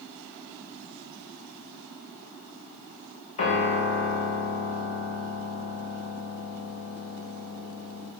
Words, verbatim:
(no speech)